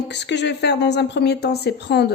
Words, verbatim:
ce que je vais faire dans un premier temps, c'est prendre